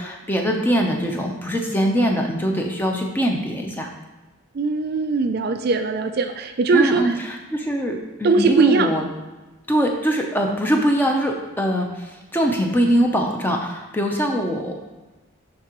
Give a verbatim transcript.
别的店的这种不是旗舰店的，你就得需要去辨别一下。嗯，了解了了解了，也就是说，嗯，就是东西不一样。对，就是呃不是不一样，就是呃正品不一定有保障。比如像我